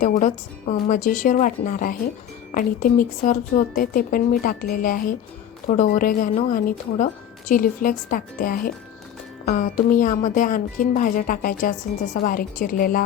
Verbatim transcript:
तेवढंच मजेशीर वाटणार आहे. आणि ते मिक्सर जो होते ते पण मी टाकलेले आहे. थोडं ओरेगॅनो आणि थोडं चिली फ्लेक्स टाकते आहे. तुम्ही यामध्ये आणखीन भाज्या टाकायच्या असेल जसं बारीक चिरलेला